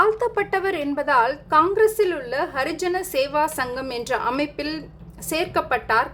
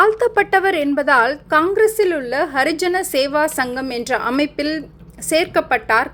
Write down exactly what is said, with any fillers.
தாழ்த்தப்பட்டவர் என்பதால் காங்கிரஸில் உள்ள ஹரிஜன சேவா சங்கம் என்ற அமைப்பில் சேர்க்கப்பட்டார்